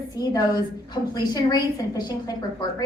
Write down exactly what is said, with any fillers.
see those completion rates and fishing click report rates.